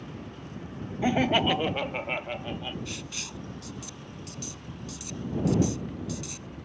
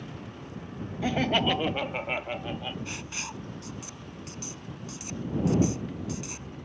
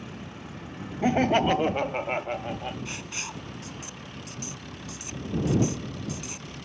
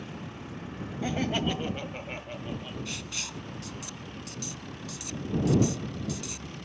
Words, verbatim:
(no speech)